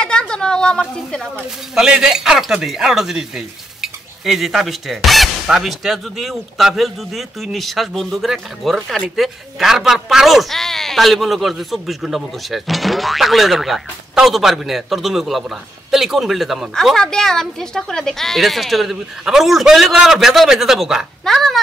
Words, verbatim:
দাম জানো ও আমার চিনতে না পারে তাহলে এই যে আরেকটা দেই আরেকটা জিনিস দেই এই যে তাবিজটা তাবিজটা যদি উক্তাফেল যদি তুই নিঃশ্বাস বন্ধ করে ঘরের কানিতে কারবার পারোস তাহলে মনে কর যে চব্বিশ ঘন্টা মতো শেষ তাহলে যাবো কা তাও তো পারবি না তোর তুমি গোলাবো না তাহলে কোন ফিল্ডে যাবো আমি আচ্ছা দেন আমি চেষ্টা করে দেখি এটা চেষ্টা করে দিবি আবার উল্টো হইলে আবার ভেজাল বেঁচে যাবো কা না না